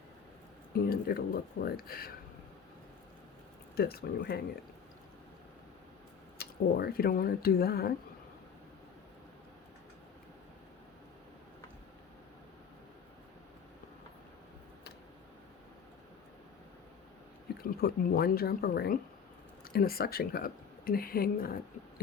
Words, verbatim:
And it'll look like this when you hang it. Or if you don't want to do that, you can put one jumper ring in a suction cup and hang that